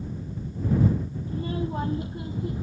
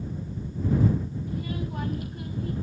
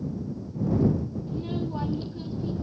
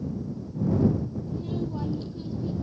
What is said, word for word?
No one because people